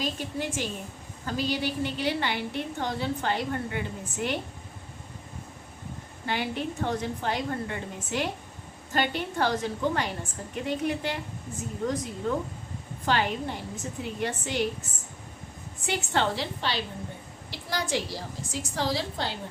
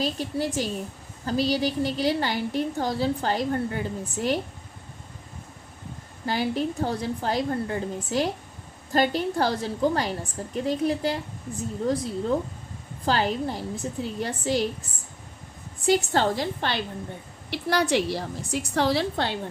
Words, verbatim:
हमें कितने चाहिए, हमें ये देखने के लिए नाइनटीन थाउजेंड फाइव हंड्रेड में से नाइनटीन थाउजेंड फाइव हंड्रेड में से थर्टीन थाउजेंड को माइनस करके देख लेते हैं। ज़ीरो ज़ीरो फाइव, नाइन में से थ्री गया six, six thousand five hundred इतना चाहिए हमें, सिक्स थाउजेंड फाइव हंड्रेड।